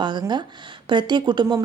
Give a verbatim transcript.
భాగంగా ప్రతి కుటుంబం